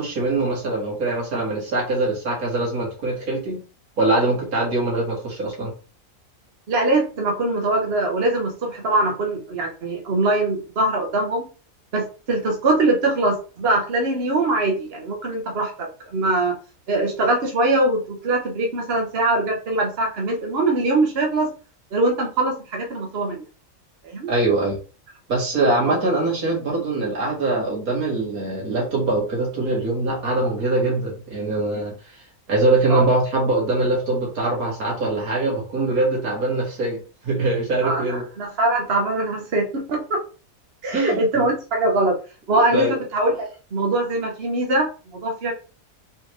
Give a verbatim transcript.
نخش منه مثلا او كده، مثلا من الساعه كذا للساعه كذا لازم تكوني دخلتي، ولا عادي ممكن تعدي يوم من غير ما تخشي اصلا؟ لا لازم اكون متواجده، ولازم الصبح طبعا اكون يعني اونلاين ظاهره قدامهم. بس التاسكات اللي بتخلص بقى خلال اليوم عادي، يعني ممكن انت براحتك، ما اشتغلت شويه وطلعت بريك مثلا ساعه ورجعت تاني بعد ساعه كملت، المهم ان اليوم مش هيخلص غير وانت مخلص الحاجات اللي مطلوبه منك. فاهم؟ ايوه ايوه. بس عامة أنا شايف برضو إن القعدة قدام ال- اللابتوب أو كده طول اليوم لأ، قعدة مجهدة جدا. يعني أنا عايز أقول لك إن أنا اه بقعد حبة قدام اللابتوب بتاع أربع ساعات ولا حاجة، بكون بجد تعبان نفسيا. مش عارف اه انا ليه. انا فعلا تعبانه نفسيا. انت ما قلتش حاجه غلط. ما هو انا لسه طيب. كنت هقول لك، الموضوع زي ما فيه ميزه الموضوع فيه